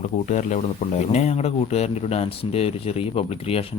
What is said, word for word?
നമ്മുടെ കൂട്ടുകാരെല്ലാം അവിടെ നിൽപ്പുണ്ടായിരുന്നു. പിന്നെ ഞങ്ങളുടെ കൂട്ടുകാരൻ്റെ ഒരു ഡാൻസിൻ്റെ ഒരു ചെറിയ പബ്ലിക് റിയാക്ഷൻ